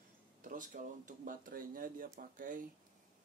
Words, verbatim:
Terus kalau untuk baterainya dia pakai